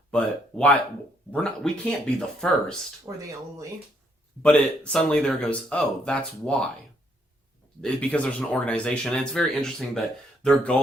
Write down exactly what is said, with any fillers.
But why we're not? We can't be the first or the only. But it suddenly there goes, oh, that's why. It, because there's an organization, and it's very interesting that their goal